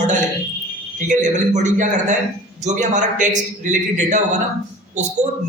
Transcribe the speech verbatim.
Model है, ठीक है। लेबलिंग बॉडी क्या करता है, जो भी हमारा टेक्स्ट रिलेटेड डेटा होगा ना उसको